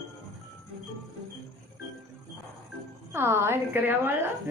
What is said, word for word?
ആ എനിക്കറിയാൻ പാടില്ല.